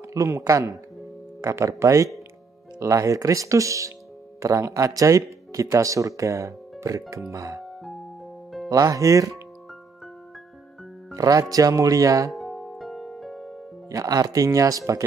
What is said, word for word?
lumkan kabar baik, lahir Kristus, terang ajaib kita surga bergema. Lahir Raja Mulia, yang artinya sebagai